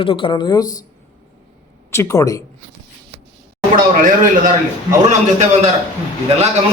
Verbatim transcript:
to Kannada news Chikkodi ಕೂಡ ಅವ್ರ ಹಳೆಯರು ಇಲ್ಲದಾರ ಇಲ್ಲಿ ಅವರು ನಮ್ಮ ಜೊತೆ ಬಂದಾರ ಇದೆಲ್ಲ ಗಮನ